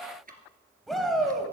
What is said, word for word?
(no speech)